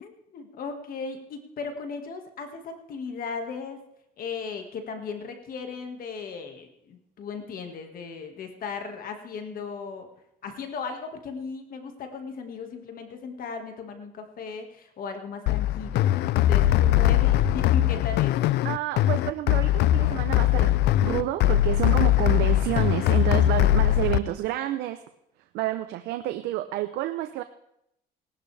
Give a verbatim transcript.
Okey, y pero con ellos haces actividades, eh, que también requieren de, tú entiendes, de de estar haciendo haciendo algo, porque a mí me gusta con mis amigos simplemente sentarme, tomarme un café o algo más tranquilo. ¿Ustedes también pueden? ¿Qué tal es? Ah, pues, por ejemplo, ahorita este fin de semana va a estar rudo porque son como convenciones, entonces van van a ser eventos grandes, va a haber mucha gente y te digo, al colmo es que va